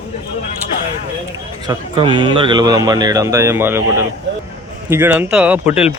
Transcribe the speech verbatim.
చక్కగా ముందరికి వెళ్ళిపోదాం బండి. ఇక్కడంతా ఏం బాగాలేదు పొట్టేలు. ఇక్కడంతా పొట్టేలు